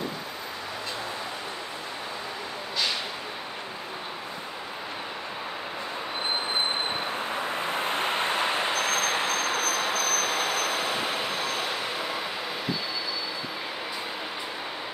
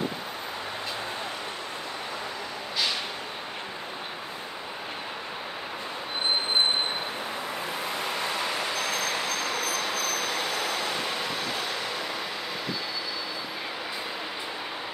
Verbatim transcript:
(no speech)